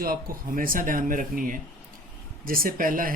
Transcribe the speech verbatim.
जो आपको हमेशा ध्यान में रखनी है, जिससे पहला है